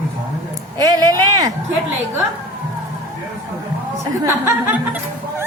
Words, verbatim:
એ લે લે ખેટ લઈ ગયો